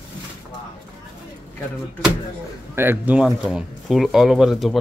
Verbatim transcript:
একদম আনকমন ফুল অল ওভারের দোপাট্টা